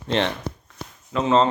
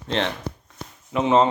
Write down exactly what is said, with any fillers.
เนี่ยน้องๆ